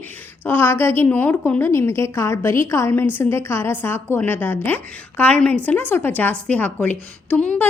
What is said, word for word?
So ಹಾಗಾಗಿ ನೋಡಿಕೊಂಡು ನಿಮಗೆ ಕಾಳು ಬರೀ ಕಾಳು ಮೆಣಸಿಂದೇ ಖಾರ ಸಾಕು ಅನ್ನೋದಾದರೆ ಕಾಳು ಮೆಣಸನ್ನು ಸ್ವಲ್ಪ ಜಾಸ್ತಿ ಹಾಕ್ಕೊಳ್ಳಿ. ತುಂಬ